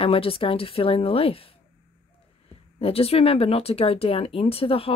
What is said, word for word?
and we're just going to fill in the leaf. Now just remember not to go down into the hole